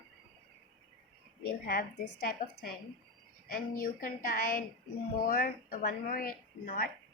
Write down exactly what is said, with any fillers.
we'll have this type of thing, and you can tie more one more knot